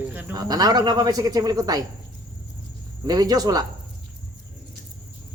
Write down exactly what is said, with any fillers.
Ah, tanaw daw na pa may sikit sa milikot tay. Ni Diyos wala.